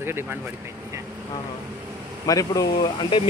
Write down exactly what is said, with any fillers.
Demand పడిపోయింది. మరి ఇప్పుడు అంటే